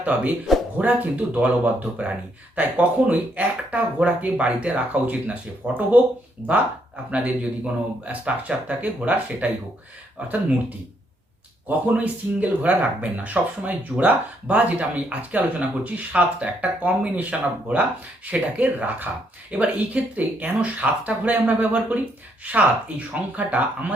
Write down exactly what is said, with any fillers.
তবে ঘোড়া কিন্তু দলবদ্ধ প্রাণী, তাই কখনোই একটা ঘোড়াকে বাড়িতে রাখা উচিত না, সে ফটো হোক বা আপনাদের যদি কোনো স্ট্রাকচার থাকে ঘোড়ার সেটাই হোক, অর্থাৎ মূর্তি। কখনোই সিঙ্গেল ঘোড়া রাখবেন না, সবসময় জোড়া বা যেটা আমি আজকে আলোচনা করছি সাতটা, একটা কম্বিনেশন অফ ঘোড়া সেটাকে রাখা। এবার এই ক্ষেত্রে কেন সাতটা ঘোড়ায় আমরা ব্যবহার করি? সাত এই সংখ্যাটা আমার